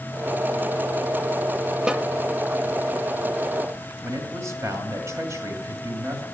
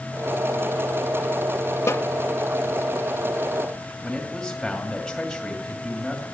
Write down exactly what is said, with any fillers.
When it was found that treachery could do nothing,